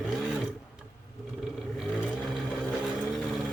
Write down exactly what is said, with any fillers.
(no speech)